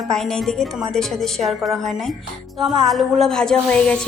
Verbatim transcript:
পাই নাই দেখে তোমাদের সাথে শেয়ার করা হয় নাই। তো আমার আলুগুলো ভাজা হয়ে গেছে,